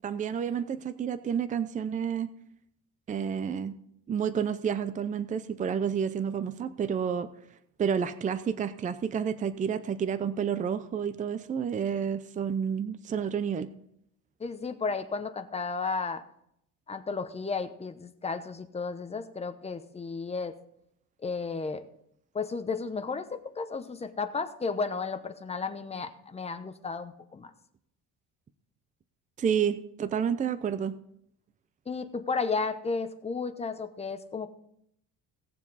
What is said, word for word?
también obviamente Shakira tiene canciones eh, muy conocidas actualmente, si por algo sigue siendo famosa, pero, pero las clásicas, clásicas de Shakira, Shakira con pelo rojo y todo eso, eh, son, son otro nivel. Sí, sí, por ahí cuando cantaba Antología y Pies Descalzos y todas esas, creo que sí es, eh, pues sus, de sus mejores épocas o sus etapas, que bueno, en lo personal a mí me, me han gustado un poco más. Sí, totalmente de acuerdo. ¿Y tú por allá qué escuchas o qué es como